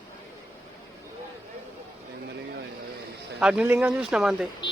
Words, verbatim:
అగ్నిలింగం చూసినాం అంతే.